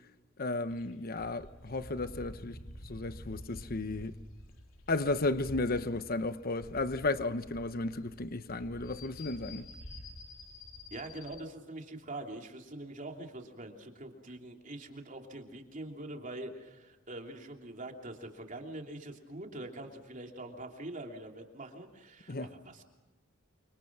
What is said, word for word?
Ähm, ja, hoffe, dass der natürlich so selbstbewusst ist wie. Also, dass er ein bisschen mehr Selbstbewusstsein aufbaut. Also, ich weiß auch nicht genau, was ich meinem zukünftigen Ich sagen würde. Was würdest du denn sagen? Ja, genau, das ist nämlich die Frage. Ich wüsste nämlich auch nicht, was ich meinem zukünftigen Ich mit auf den Weg geben würde, weil, äh, wie du schon gesagt hast, der vergangenen Ich ist gut, da kannst du vielleicht noch ein paar Fehler wieder wettmachen. Ja. Aber was